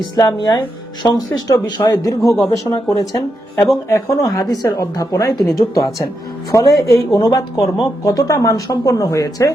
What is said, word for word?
ইসলামিয়ায় সংশ্লিষ্ট বিষয়ে দীর্ঘ গবেষণা করেছেন এবং এখনো হাদিসের অধ্যাপনায় তিনি যুক্ত আছেন। ফলে এই অনুবাদ কর্ম কতটা মানসম্পন্ন হয়েছে